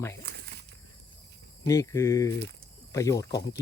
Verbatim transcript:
ใหม่นี่คือประโยชน์ของ